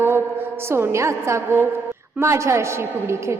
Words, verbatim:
गोप सोन्याचा गोप माझ्याशी फुगडी खेळ